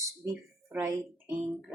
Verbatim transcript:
Beef fried and